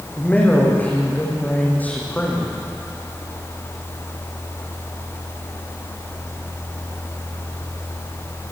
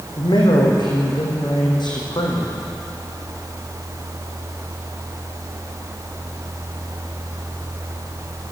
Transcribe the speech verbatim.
The mineral kingdom reigns supreme.